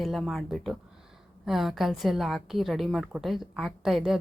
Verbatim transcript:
ಎಲ್ಲ ಮಾಡಿಬಿಟ್ಟು ಕಲಸೆಲ್ಲ ಹಾಕಿ ರೆಡಿ ಮಾಡಿಕೊಟ್ಟೆ ಆಗ್ತಾಯಿದೆ.